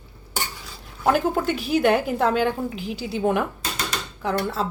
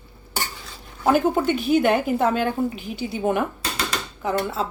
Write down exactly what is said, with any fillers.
অনেকে উপর দিয়ে ঘি দেয়, কিন্তু আমি আর এখন ঘিটি দিব না, কারণ